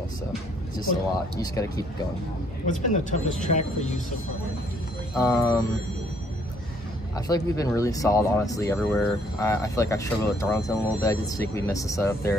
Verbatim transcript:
So it's just a lot. You just got to keep going. What's been the toughest track for you so far? Um, I feel like we've been really solid, honestly, everywhere. I, I feel like I struggled with Darlington a little bit. I just think we missed a setup there.